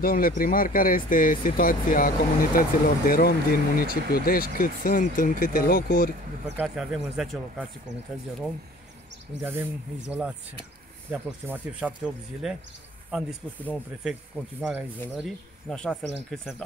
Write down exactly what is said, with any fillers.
Domnule primar, care este situația comunităților de romi din municipiul Deș? Cât sunt, în câte da, locuri? De păcate avem în zece locații comunități de romi, unde avem izolați de aproximativ șapte opt zile. Am dispus cu domnul prefect continuarea izolării, în așa fel încât să